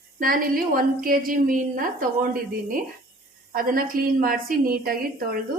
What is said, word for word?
ನಾನಿಲ್ಲಿ ಒಂದು K G ಮೀನನ್ನ ತೊಗೊಂಡಿದ್ದೀನಿ. ಅದನ್ನು ಕ್ಲೀನ್ ಮಾಡಿಸಿ ನೀಟಾಗಿ ತೊಳೆದು